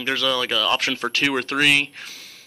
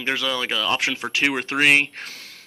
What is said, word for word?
There's a, like an option for two or three.